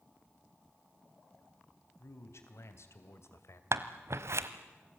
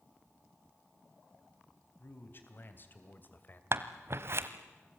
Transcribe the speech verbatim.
Rouge glanced towards the phantom.